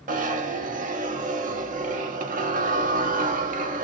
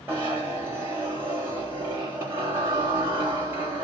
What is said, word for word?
(no speech)